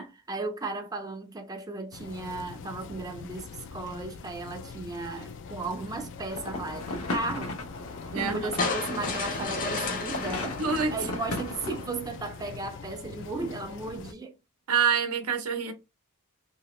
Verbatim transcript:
Aí o cara falando que a cachorra tinha, tava com gravidez psicológica e ela tinha com algumas peças lá no carro. E a mulher se aproximar que ela achava que era o filho dela. Aí ele mostra que se fosse tentar pegar a peça, ele mordia, ela mordia. Ai, a minha cachorrinha